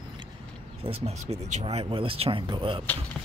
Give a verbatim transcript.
This must be the driveway. Let's try and go up.